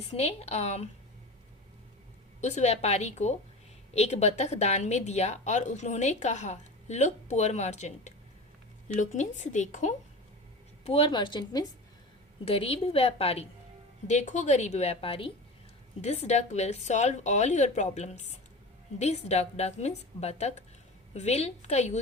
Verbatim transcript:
इसने उस व्यापारी को एक बतख दान में दिया और उन्होंने कहा, look poor merchant. Look means देखो, पुअर मर्चेंट मीन्स गरीब व्यापारी। देखो गरीब व्यापारी, this duck will solve all your problems. This duck, duck means बतख, विल का यूज